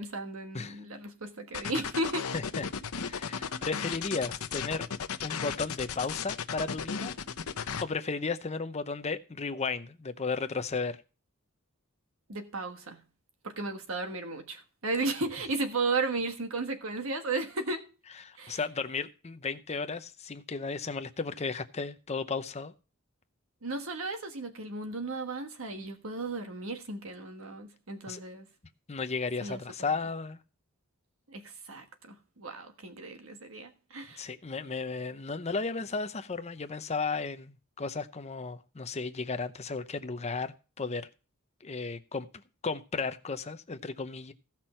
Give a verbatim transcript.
pensando en la respuesta que di. ¿Preferirías tener un botón de pausa para tu vida o preferirías tener un botón de rewind, de poder retroceder? De pausa, porque me gusta dormir mucho. Y si puedo dormir sin consecuencias. O sea, dormir veinte horas sin que nadie se moleste porque dejaste todo pausado. No solo eso, sino que el mundo no avanza y yo puedo dormir sin que el mundo avance. Entonces... O sea, no llegarías sí, atrasada. Exacto. Wow, qué increíble sería. Sí, me, me, no, no lo había pensado de esa forma. Yo pensaba en cosas como, no sé, llegar antes a cualquier lugar, poder eh, comp- comprar cosas, entre comillas.